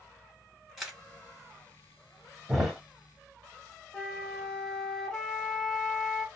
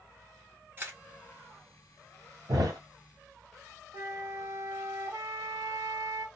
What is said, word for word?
(no speech)